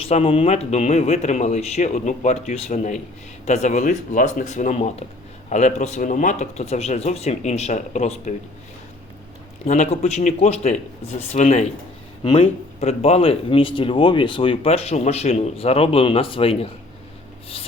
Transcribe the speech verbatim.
самому методу ми витримали ще одну партію свиней та завели власних свиноматок. Але про свиноматок то це вже зовсім інша розповідь. На накопичені кошти з свиней ми придбали в місті Львові свою першу машину, зароблену на свинях.